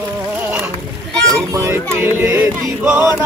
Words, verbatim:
তোমায় পেলে জীবন